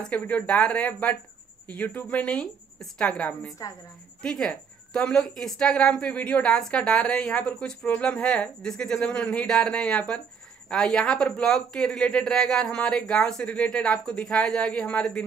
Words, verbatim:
आज का वीडियो डाल रहे हैं बट यूट्यूब में नहीं, इंस्टाग्राम में। ठीक है, तो हम लोग इंस्टाग्राम पे वीडियो डांस का डाल रहे हैं। यहाँ पर कुछ प्रॉब्लम है जिसके चलते हम लोग नहीं डाल रहे हैं। यहाँ पर यहाँ पर ब्लॉग के रिलेटेड रहेगा और हमारे गांव से रिलेटेड आपको दिखाया जाएगा हमारे दिन